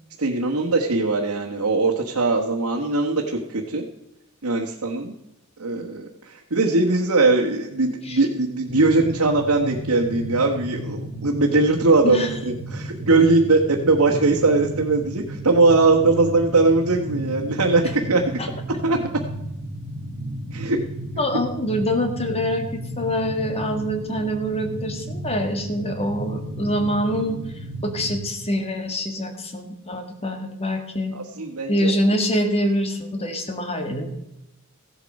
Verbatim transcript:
İşte Yunan'ın da şeyi var yani. O Orta Çağ zamanı Yunan'ın da çok kötü. Yunanistan'ın. Ee, bir de şey düşünsene yani. Di- Di- Di- Diyojen'in çağına falan denk geldiğinde abi. Delirtir o adam. Gölge etme, etme başka İsa istemez diyecek. Tam o an ağzının ortasına bir tane vuracaksın yani. Ne alaka? Aa, buradan hatırlayarak gitseler ağzına bir tane vurabilirsin de şimdi o zamanın bakış açısıyla yaşayacaksın orada. Hani belki Asıl bence Diyojen'e şey diyebilirsin. Bu da işte mahallenin